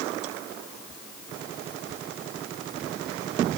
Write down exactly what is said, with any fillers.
(no speech)